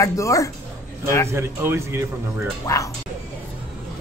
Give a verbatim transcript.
Back door? Always, gotta, always get it from the rear. Wow.